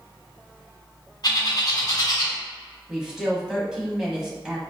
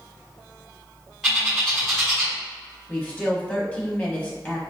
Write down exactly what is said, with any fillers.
We've still thirteen minutes after